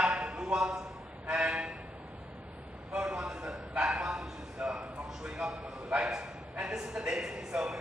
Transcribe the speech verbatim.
The blue ones, and third one is the black one, which is uh, not showing up because of the light. And this is the density surface.